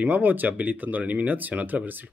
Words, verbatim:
Prima voce abilitando l'eliminazione attraverso il